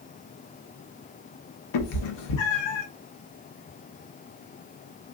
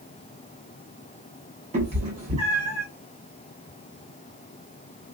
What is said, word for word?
(no speech)